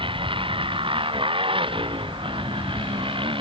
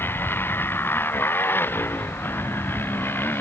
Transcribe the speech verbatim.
(no speech)